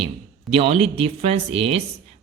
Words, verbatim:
The only difference is